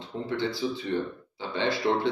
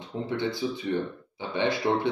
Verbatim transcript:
humpelt er zur Tür. Dabei stolpert